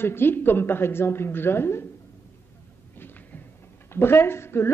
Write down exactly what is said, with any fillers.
pharmaceutique, comme par exemple une jeune. Bref, que